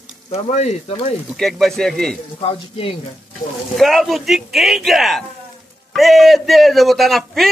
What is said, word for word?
Tamo aí, tamo aí. O que é que vai ser aqui? Um caldo de quenga. Caldo de quenga? Meu Deus, eu vou estar na fila.